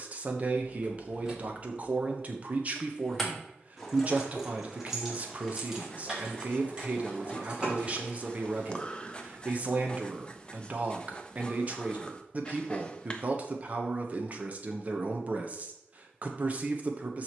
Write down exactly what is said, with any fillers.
Sunday he employed Doctor Corin to preach before him, who justified the king's proceedings, and gave Pedro the appellations of a rebel, a slanderer, a dog, and a traitor. The people, who felt the power of interest in their own breasts, could perceive the purpose